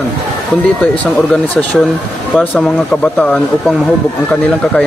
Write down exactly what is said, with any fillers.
kundi ito ay isang organisasyon para sa mga kabataan upang mahubog ang kanilang kakayahan